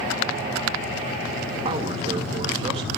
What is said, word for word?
Powers, therefore, adjusted.